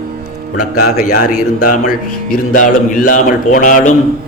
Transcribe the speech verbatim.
உனக்காக யார் இருந்தாமல் இருந்தாலும் இல்லாமல் போனாலும்